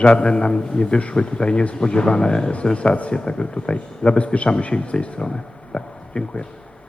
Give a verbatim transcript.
Żadne nam nie wyszły tutaj niespodziewane sensacje, także tutaj zabezpieczamy się z tej strony. Tak, dziękuję.